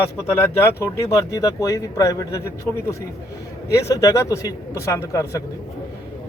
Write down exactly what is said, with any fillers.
ਹਸਪਤਾਲ ਹੈ ਜਾਂ ਤੁਹਾਡੀ ਮਰਜ਼ੀ ਦਾ ਕੋਈ ਵੀ ਪ੍ਰਾਈਵੇਟ ਜਾਂ ਜਿੱਥੋਂ ਵੀ ਤੁਸੀਂ ਇਸ ਜਗ੍ਹਾ ਤੁਸੀਂ ਪਸੰਦ ਕਰ ਸਕਦੇ ਹੋ।